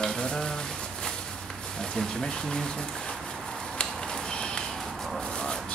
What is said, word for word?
Da, da, da. That's the intermission music.